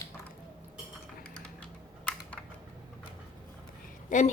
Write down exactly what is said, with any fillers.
Then